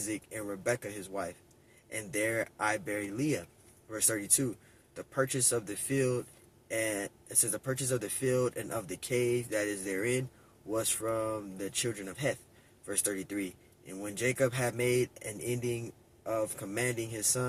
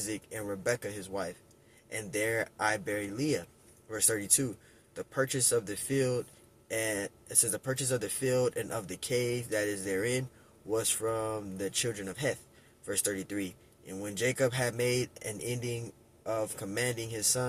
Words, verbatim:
Isaac and Rebekah his wife, and there I buried Leah. Verse thirty-two, the purchase of the field, and it says the purchase of the field and of the cave that is therein was from the children of Heth. Verse thirty-three, and when Jacob had made an ending of commanding his son